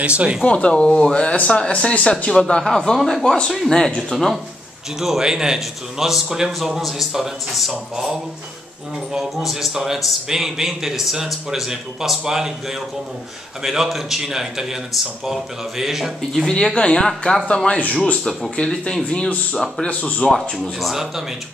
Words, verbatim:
É isso aí. Me conta, oh, essa, essa iniciativa da Ravan é um negócio inédito, não? Didu, é inédito. Nós escolhemos alguns restaurantes de São Paulo, um, alguns restaurantes bem, bem interessantes. Por exemplo, o Pasquale ganhou como a melhor cantina italiana de São Paulo pela Veja. E deveria ganhar a carta mais justa, porque ele tem vinhos a preços ótimos lá. Exatamente.